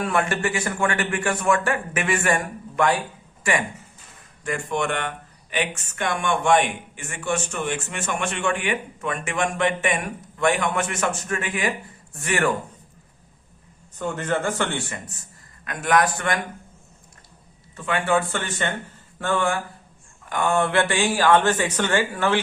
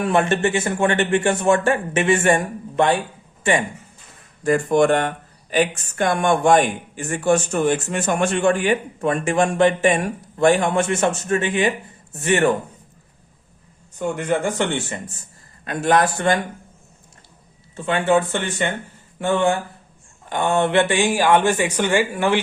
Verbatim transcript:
multiplication quantity becomes what? Division by ten. Therefore, uh, x comma y is equals to, x means how much we got here? twenty-one by ten. Y how much we substituted here? zero. So these are the solutions. And last one, to find the odd solution. Now uh, uh, we are taking always Excel, right? Now we'll